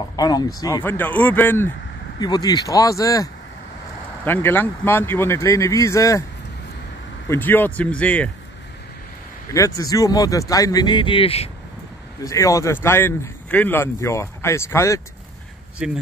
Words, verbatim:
Von da oben über die Straße, dann gelangt man über eine kleine Wiese und hier zum See. Und jetzt suchen wir das kleine Venedig, das ist eher das kleine Grönland hier, eiskalt. Sind